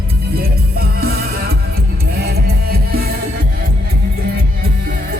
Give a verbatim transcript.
If I had